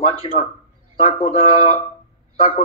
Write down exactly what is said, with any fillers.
Mačina, tako da tako